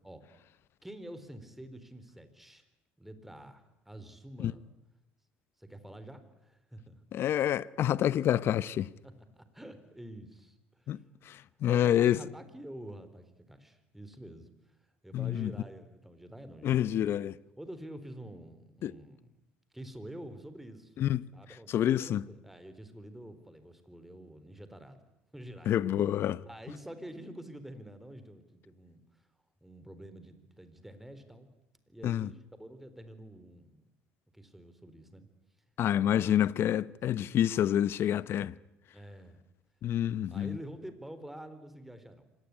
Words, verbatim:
Ó, quem é o sensei do time sete? Letra A, Azuma. Você quer falar já? É, Hatake Kakashi. Isso. É esse. Hatake ou Hatake Kakashi. Isso mesmo. Eu falo Jiraiya. Então, Jiraiya não. Jiraiya. Jiraiya. Outro dia eu fiz um, um... Quem sou eu? Sobre isso. Hum, ah, sobre isso? Ah, eu tinha escolhido, falei, vou escolher o Ninja Tarado. O Jiraiya. É boa. Aí só que a gente não conseguiu terminar, não. A gente teve um, um problema de, de internet e tal. E aí hum. a gente acabou não terminando o Quem Sou Eu sobre isso, né? Ah, imagina, porque é, é difícil às vezes chegar até. É. Uhum. Aí levou um tempão, eu falei, ah, não consegui achar não.